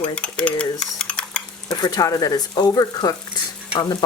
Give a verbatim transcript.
with is a frittata that is overcooked on the